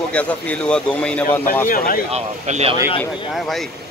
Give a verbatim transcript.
वो कैसा फील हुआ दो महीने बाद नमाज पढ़ के? कल भाई